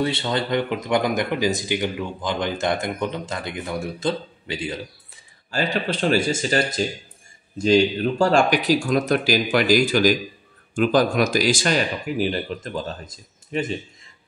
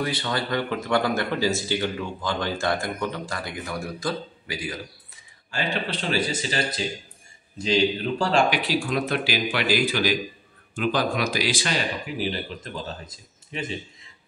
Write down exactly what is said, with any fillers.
খুবই সহজভাবে করতে পারলাম। দেখো ডেন্সিটি ইকুয়াল টু ভর বায়ুতে আয়তন করলাম, তাহলে কিন্তু আমাদের উত্তর বেরিয়ে গেল। আরেকটা প্রশ্ন রয়েছে, সেটা হচ্ছে যে রূপার আপেক্ষিক ঘনত্ব টেন পয়েন্ট এইট হলে রূপার ঘনত্ব এসআই এককে নির্ণয় করতে বলা হয়েছে। ঠিক আছে,